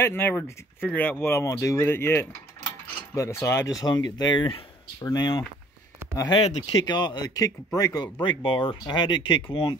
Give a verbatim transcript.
I hadn't never figured out what I want to do with it yet, but so I just hung it there for now. I had the kick off, uh, kick brake brake bar. I had it kick once.